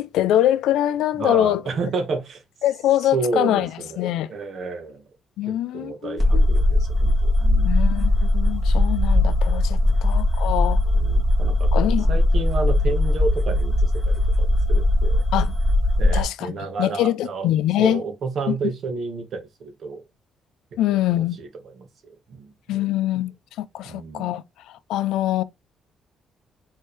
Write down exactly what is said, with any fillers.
ってどれくらいなんだろうっはて想い。像つかそうないでですよね。えすね。えうー結構ん、大迫力ですよ、本当。うーん、そうなんだ、プロジェクターか。うん、なんか他に、最近はあの天井とかに映せたりとかもするって、あ、ね、確かに、見なが寝てるら、時なにね。そう、お子さんと一緒に見たりすると結う構楽ん、しいと思いますよ。うん、うん、そっかうん。そっか。あの、